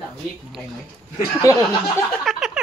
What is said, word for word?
Week, okay, okay.